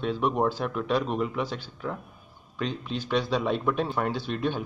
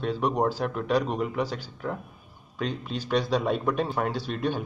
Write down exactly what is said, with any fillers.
Facebook, WhatsApp, Twitter, Google Plus, et cetera. Please press the like button. Find this video helpful.